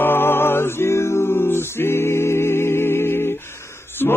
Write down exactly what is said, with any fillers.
As you see